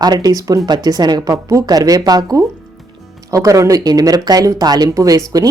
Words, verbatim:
అర tea spoon పచ్చిశనగపప్పు, కరివేపాకు, ఒక రెండు ఎండుమిరపకాయలు తాలింపు వేసుకుని